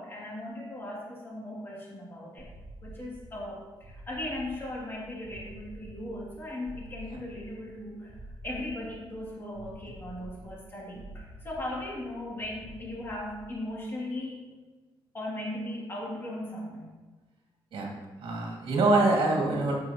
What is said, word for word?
and I wanted to ask you some more question about it, which is uh, again I'm sure it might be relatable to you also, and it can be relatable to everybody, those who are working or those who are studying. So how do you know when you have emotionally or mentally outgrown someone? Yeah. Uh, you know, I, I,